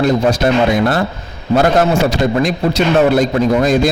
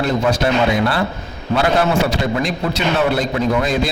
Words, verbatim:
சேனலுக்கு first time வரீங்கன்னா மறக்காமல் சப்ஸ்கிரைப் பண்ணி பிடிச்சிருந்தா ஒரு லைக் பண்ணிக்கோங்க. இதே